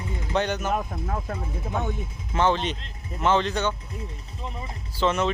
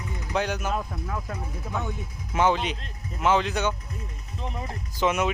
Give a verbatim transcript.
बैलाचं नाव माऊली माऊलीचं गाव सोनवडी.